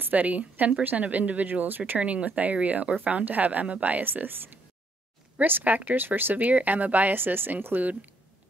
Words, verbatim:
study, ten percent of individuals returning with diarrhea were found to have amoebiasis. Risk factors for severe amoebiasis include